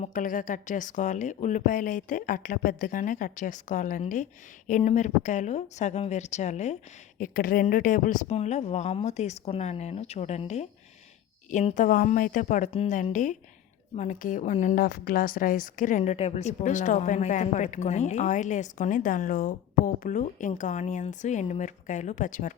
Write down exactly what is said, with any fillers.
ముక్కలుగా కట్ చేసుకోవాలి. ఉల్లిపాయలు అయితే అట్లా పెద్దగానే కట్ చేసుకోవాలండి. ఎండుమిరపకాయలు సగం విరచాలి. ఇక్కడ రెండు టేబుల్ స్పూన్ల వాము తీసుకున్నాను నేను. చూడండి, ఇంత వాము అయితే పడుతుందండి మనకి. వన్ అండ్ హాఫ్ గ్లాస్ రైస్కి రెండు టేబుల్ స్పూన్. స్టవ్ పైన ప్యాన్ పెట్టుకొని ఆయిల్ వేసుకొని దానిలో పోపులు, ఇంకా ఆనియన్స్, ఎండుమిరపకాయలు, పచ్చిమిరపకాయలు